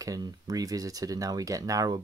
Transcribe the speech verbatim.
and revisited, and now we get narrower